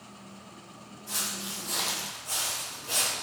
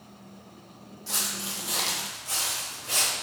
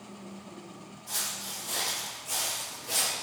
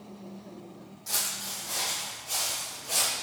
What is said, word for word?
(no speech)